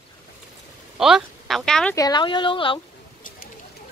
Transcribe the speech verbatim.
Ủa tàu cao đó kìa, lâu vô luôn lận.